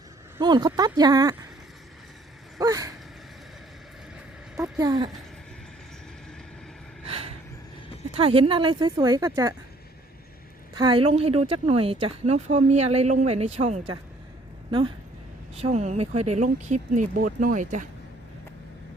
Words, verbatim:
นู่นเขาตัดหญ้าตัดหญ้าถ้าเห็นอะไรสวยๆก็จะถ่ายลงให้ดูจักหน่อยจ้ะเนาะพอมีอะไรลงไว้ในช่องจ้ะเนาะช่องไม่ค่อยได้ลงคลิปนี่โบสถ์น้อยจ้ะ